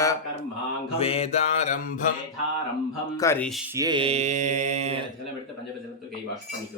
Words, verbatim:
വേദാരംഭം കരിഷ്യേ.